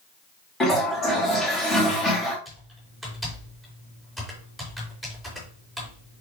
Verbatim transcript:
(no speech)